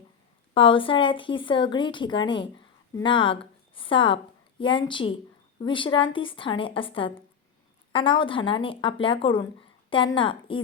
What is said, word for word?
पावसाळ्यात ही सगळी ठिकाणे नाग, साप यांची विश्रांती स्थाने असतात. अनावधानाने आपल्याकडून त्यांना